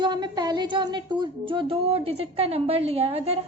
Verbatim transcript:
जो हमें पहले जो हमने टू जो दो डिजिट का नंबर लिया, अगर